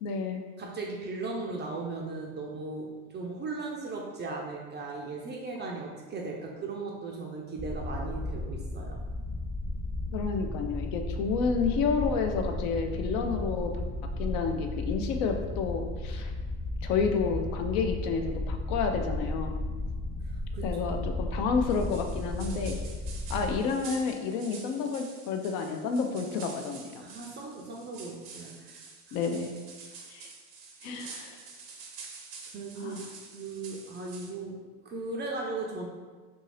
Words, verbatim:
네. 갑자기 빌런으로 나오면은 너무 좀 혼란스럽지 않을까? 이게 세계관이 어떻게 될까? 그런 것도 저는 기대가 많이 되고 있어요. 그러니깐요. 이게 좋은 히어로에서 갑자기 빌런으로 바뀐다는 게 그 인식을 또 저희도 관객 입장에서도 바꿔야 되잖아요. 그래서 조금 당황스러울 것 같기는 한데, 아, 이름을, 이름이 썬더볼트가 아니라 썬더볼트가 맞았네요. 아, 썬더, 썬더볼트. 네네. 그, 그, 아, 이거, 그래가지고 저